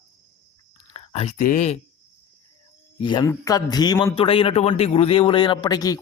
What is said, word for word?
అయితే ఎంత ధీమంతుడైనటువంటి గురుదేవులైనప్పటికీ